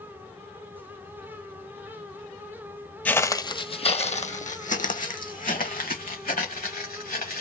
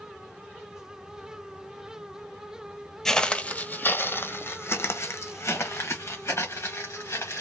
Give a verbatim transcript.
(no speech)